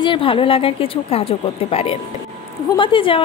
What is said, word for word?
নিজের ভালো লাগার কিছু কাজও করতে পারেন। ঘুমাতে যাওয়া